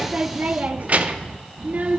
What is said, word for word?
So they ate. No.